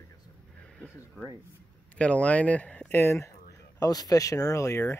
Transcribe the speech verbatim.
This is great. Got a line in. I was fishing earlier